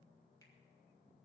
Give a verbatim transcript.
(no speech)